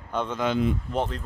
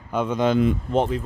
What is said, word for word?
other than what we've